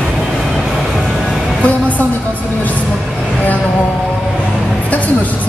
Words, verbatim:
小山さんに関する質問、えー、あのふたつの質